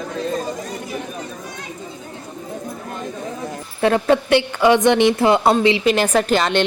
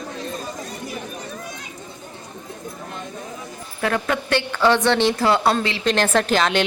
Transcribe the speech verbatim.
तर प्रत्येक जण इथं आंबील पिण्यासाठी आलेले